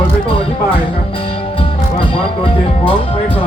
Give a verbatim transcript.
ไม่ต้องอธิบายนะครับว่าความโดดเด่นของไฟฟ้า